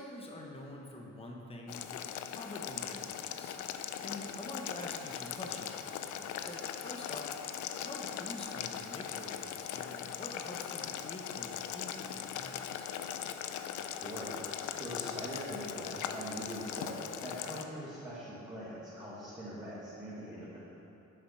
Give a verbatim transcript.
Spiders are known for one thing, probably another. And I wanted to ask you some questions. So first off, how do spiders make their webs? And what helps them create these intricate patterns? Well, so a spider can make webs by using silk that comes in a special glands called spinnerets near the end of them.